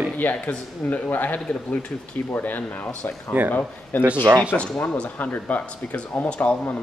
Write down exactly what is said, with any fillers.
Yeah, because I had to get a Bluetooth keyboard and mouse, like combo, yeah, and the cheapest awesome. one was a hundred bucks because almost all of them on the